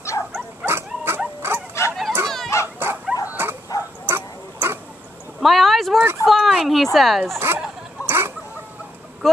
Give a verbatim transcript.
My eyes work fine, he says.